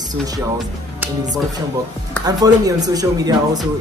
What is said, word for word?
socials in the description box, and follow me on social media also.